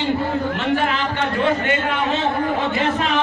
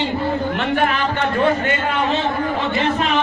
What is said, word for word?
मंजर आपका जोश देख रहा हूँ और जैसा